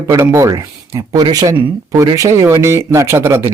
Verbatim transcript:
പെടുമ്പോൾ പുരുഷൻ പുരുഷയോനി നക്ഷത്രത്തിൽ